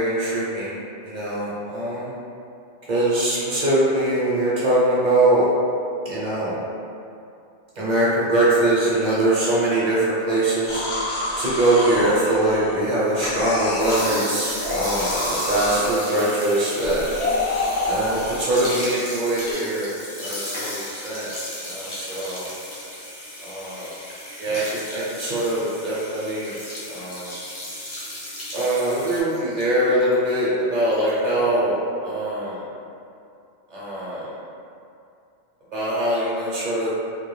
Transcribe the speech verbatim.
intriguing, you know, because um, specifically when you're talking about, you know, American breakfast, you know, there's so many different places to go here. I feel like we have a strong abundance um, of fast food breakfast that uh, can sort of be enjoyed here. That's what it's uh, so, uh, yeah, I can, I can sort of definitely um, uh, agree with you there a little bit about like how um, um, about how you know sort of